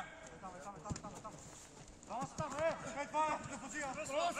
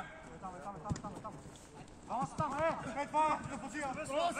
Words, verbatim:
Vamos, vamos, eh! Fais pas, faut tuer!